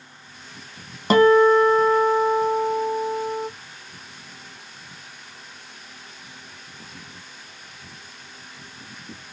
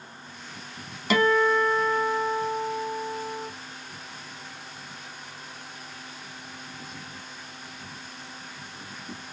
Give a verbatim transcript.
(no speech)